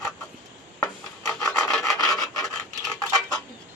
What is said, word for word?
(no speech)